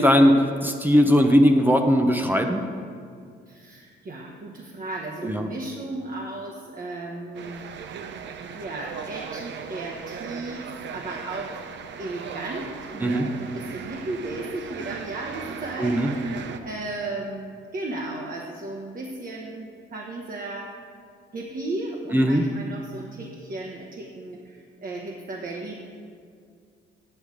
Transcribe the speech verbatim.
deinen Stil so in wenigen Worten beschreiben? Ja, gute Frage. So 'ne Ja. Mischung aus, ähm, ja, Action, eher tief, aber auch elegant, ne? Mhm. 'N bisschen hippiemäßig, je nach Jahreszeit. Mhm. Ähm, genau, also so 'n bisschen Pariser Hippie und Mhm. manchmal noch so 'n Tickchen Ticken, äh, Hipster Berlin.